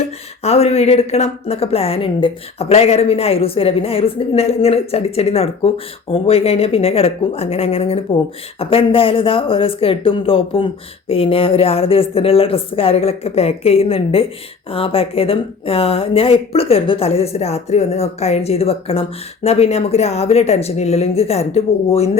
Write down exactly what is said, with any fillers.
ആ ഒരു വീഡിയോ എടുക്കണം എന്നൊക്കെ പ്ലാൻ ഉണ്ട്. അപ്പോഴേ കാര്യം പിന്നെ ഐറൂസ് വരാം. പിന്നെ ഐറൂസിന് പിന്നെ ഇങ്ങനെ ചടിച്ചടി നടക്കും. ഓൻ പോയി കഴിഞ്ഞാൽ പിന്നെ കിടക്കും. അങ്ങനെ അങ്ങനെ അങ്ങനെ പോകും. അപ്പോൾ എന്തായാലും ഇതാ ഓരോ സ്കേർട്ടും ടോപ്പും പിന്നെ ഒരു ആറ് ദിവസത്തിനുള്ള ഡ്രസ്സ് കാര്യങ്ങളൊക്കെ പാക്ക് ചെയ്യുന്നുണ്ട്. ആ പാക്ക് ചെയ്തും ഞാൻ എപ്പോഴും കരുതും തലേ ദിവസം രാത്രി വന്ന് ഒക്കെ അയൺ ചെയ്ത് വെക്കണം. എന്നാൽ പിന്നെ നമുക്ക് രാവിലെ ടെൻഷൻ ഇല്ലല്ലോ, എനിക്ക് കറണ്ട് പോവോ, ഇന്ന്